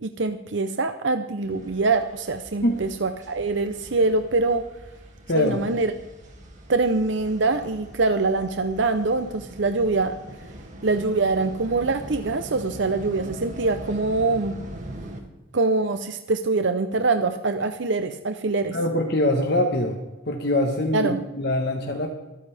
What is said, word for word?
y que empieza a diluviar, o sea, se empezó a caer el cielo, pero o sea, de una Claro. manera tremenda y claro, la lancha andando, entonces la lluvia, la lluvia eran como latigazos, o sea, la lluvia se sentía como, como si te estuvieran enterrando, af- al- alfileres, Claro, alfileres. porque ibas rápido, porque ibas Claro, en la lancha rápido.